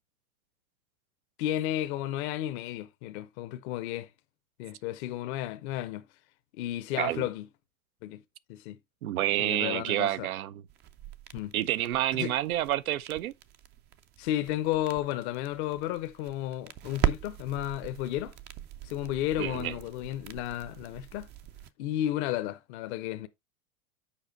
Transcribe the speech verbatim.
Tiene como nueve años y medio, yo creo. Va a cumplir como diez. diez, pero sí, como nueve, nueve años. Y se llama Cal- Floki. Floki, sí, sí. Sí, es re Bueno, qué hermosa. bacán. Mm. ¿Y tenéis más Sí, animales aparte del Floki? sí, tengo, bueno, también otro perro que es como un filtro, es más, es boyero. Es como un boyero con, no me Mm, acuerdo bien la, la mezcla. Y una gata, una gata que es negra.